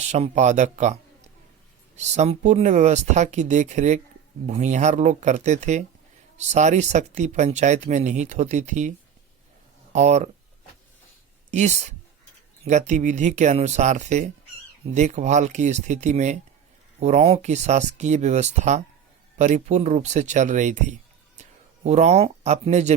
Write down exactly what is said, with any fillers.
संपादक का। संपूर्ण व्यवस्था की देखरेख भूमिहार लोग करते थे। सारी शक्ति पंचायत में निहित होती थी और इस गतिविधि के अनुसार से देखभाल की स्थिति में उरांव की शासकीय व्यवस्था परिपूर्ण रूप से चल रही थी। उरांव अपने